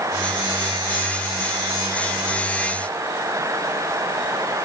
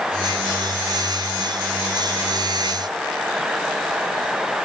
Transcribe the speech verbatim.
(no speech)